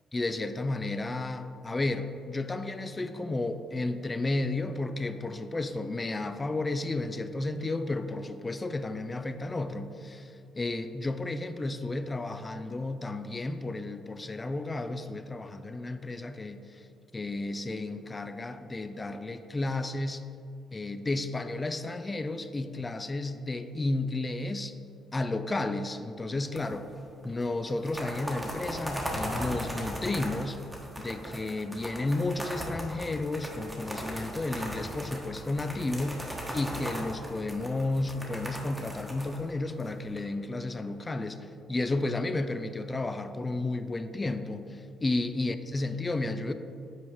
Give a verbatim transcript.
Y de cierta manera, a ver, yo también estoy como entre medio porque por supuesto me ha favorecido en cierto sentido, pero por supuesto que también me afecta en otro. Eh, yo, por ejemplo, estuve trabajando también por el, por ser abogado, estuve trabajando en una empresa que, que se encarga de darle clases eh, de español a extranjeros y clases de inglés a locales. Entonces, claro, nosotros ahí en la empresa nos nutrimos de que vienen muchos extranjeros con conocimiento del inglés, por supuesto, nativo, y que los podemos, podemos contratar junto con ellos para que le den clases a locales. Y eso pues a mí me permitió trabajar por un muy buen tiempo y, y en ese sentido me ayudó